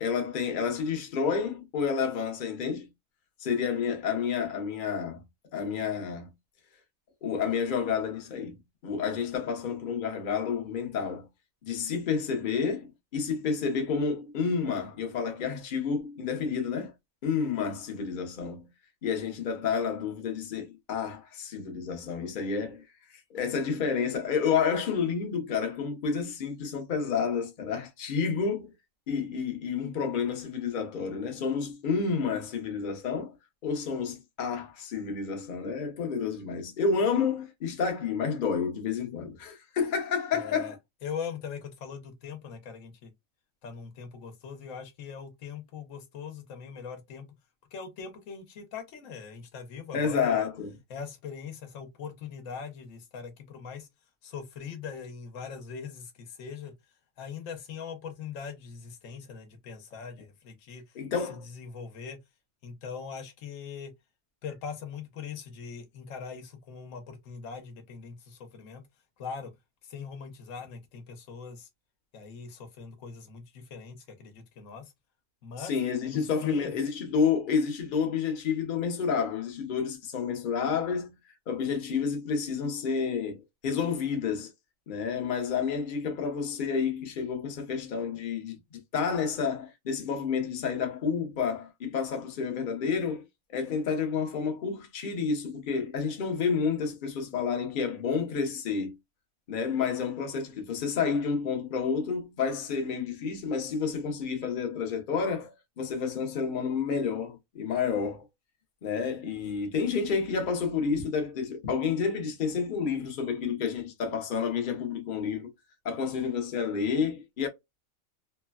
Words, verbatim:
ela tem, ela se destrói ou ela avança, entende? Seria a minha, a minha, a minha, a minha, a minha jogada nisso aí. A gente está passando por um gargalo mental de se perceber e se perceber como uma, e eu falo aqui artigo indefinido, né? Uma civilização. E a gente ainda está na dúvida de ser a civilização. Isso aí é essa diferença. Eu acho lindo, cara, como coisas simples são pesadas, cara. Artigo e, e, e um problema civilizatório, né? Somos uma civilização ou somos a civilização, né? É poderoso demais. Eu amo estar aqui, mas dói de vez em quando. É, eu amo também quando tu falou do tempo, né, cara? A gente tá num tempo gostoso e eu acho que é o tempo gostoso também, o melhor tempo, porque é o tempo que a gente tá aqui, né? A gente tá vivo agora. Exato. É a experiência, essa oportunidade de estar aqui, por mais sofrida em várias vezes que seja, ainda assim é uma oportunidade de existência, né? De pensar, de refletir, então... de se desenvolver. Então, acho que perpassa muito por isso, de encarar isso como uma oportunidade, independente do sofrimento. Claro, sem romantizar, né? Que tem pessoas aí sofrendo coisas muito diferentes, que acredito que nós. Mas... Sim, existe sofrimento, existe dor, existe dor objetiva e dor mensurável. Existem dores que são mensuráveis, objetivas e precisam ser resolvidas, né? Mas a minha dica para você aí que chegou com essa questão de estar nessa nesse movimento de sair da culpa e passar para o seu verdadeiro, é tentar de alguma forma curtir isso, porque a gente não vê muitas pessoas falarem que é bom crescer, né? Mas é um processo que você sair de um ponto para outro vai ser meio difícil, mas se você conseguir fazer a trajetória, você vai ser um ser humano melhor e maior, né? E tem gente aí que já passou por isso, deve ter. Alguém sempre disse que tem sempre um livro sobre aquilo que a gente está passando, alguém já publicou um livro, aconselho você a ler e a